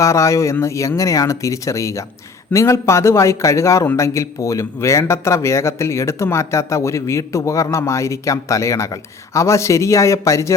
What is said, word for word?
കഴുകാറായോ എന്ന് എങ്ങനെയാണ് തിരിച്ചറിയുക? നിങ്ങൾ പതിവായി കഴുകാറുണ്ടെങ്കിൽ പോലും വേണ്ടത്ര വേഗത്തിൽ എടുത്തു മാറ്റാത്ത ഒരു വീട്ടുപകരണമായിരിക്കാം തലയണകൾ. അവ ശരിയായ പരിച